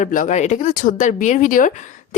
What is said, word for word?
Blogger. এটা কিন্তু ছোটদার বিয়ের ভিডিওর